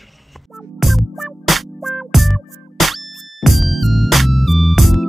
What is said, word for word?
(no speech)